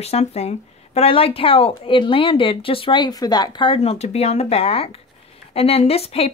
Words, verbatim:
or something. But I liked how it landed just right for that cardinal to be on the back. And then this paper